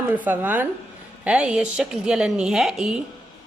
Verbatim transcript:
الفغان. ها هي الشكل ديالها النهائي